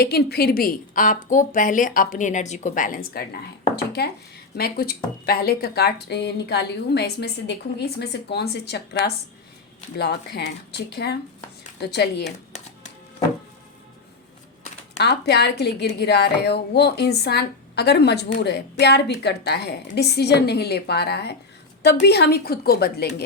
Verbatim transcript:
लेकिन फिर भी आपको पहले अपनी एनर्जी को बैलेंस करना है, ठीक है। मैं कुछ पहले का कार्ड निकाली हूँ, मैं इसमें से देखूँगी इसमें से कौन से चक्रास ब्लॉक हैं, ठीक है। तो चलिए, आप प्यार के लिए गिरगिरा रहे हो, वो इंसान अगर मजबूर है, प्यार भी करता है, डिसीजन नहीं ले पा रहा है, तब भी हम ही खुद को बदलेंगे।